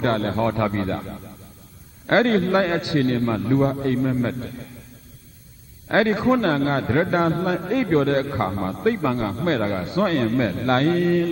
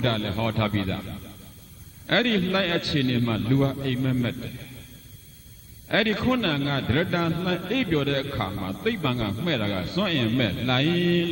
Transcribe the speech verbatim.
le hota bida. Eri lai achinima lua a memet. Eri kona nga dreda lai ebio de kama, tibanga meraga, so in met, lai.